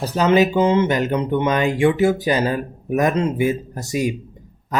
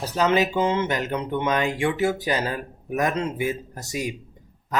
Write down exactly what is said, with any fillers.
अस्सलाम वालेकुम, welcome to my YouTube channel learn with Haseeb.